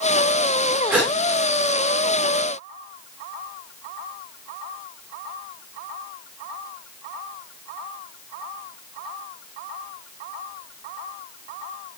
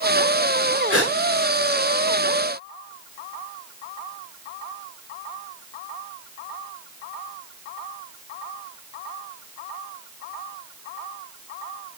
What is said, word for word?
(no speech)